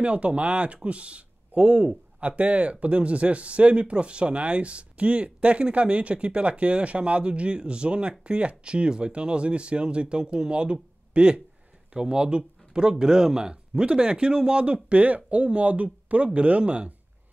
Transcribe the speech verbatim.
semi-automáticos ou até, podemos dizer, semi-profissionais, que tecnicamente aqui pela Canon é chamado de zona criativa. Então nós iniciamos então com o modo P, que é o modo programa. Muito bem, aqui no modo P ou modo programa,